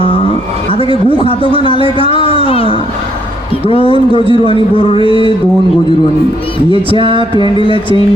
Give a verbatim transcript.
आता के गू खातो का नाले का दोन गोजिरवाणी बरोबर दोन गोजिरवाणी याच्या पेंडीला चेंड